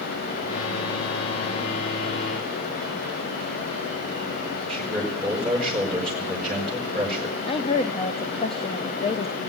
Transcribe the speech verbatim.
She pulls our shoulders to the gentle pressure. I heard how it's a question of the greatest